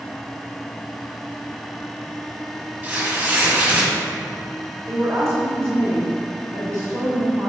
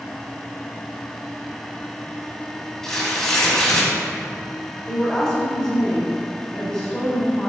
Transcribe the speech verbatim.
They were asking his name, a distorted